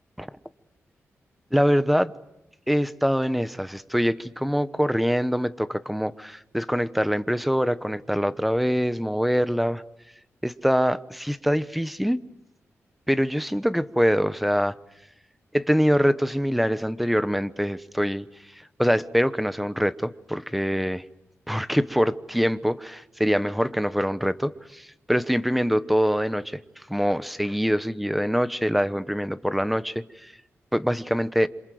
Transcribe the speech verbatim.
La verdad, he estado en esas. Estoy aquí como corriendo, me toca como desconectar la impresora, conectarla otra vez, moverla. Está, sí está difícil, pero yo siento que puedo. O sea, he tenido retos similares anteriormente. Estoy, o sea, espero que no sea un reto, porque, porque por tiempo sería mejor que no fuera un reto. Pero estoy imprimiendo todo de noche, como seguido, seguido de noche. La dejo imprimiendo por la noche. Pues básicamente.